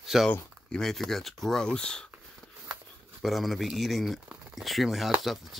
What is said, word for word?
So you may think that's gross, but I'm going to be eating extremely hot stuff that's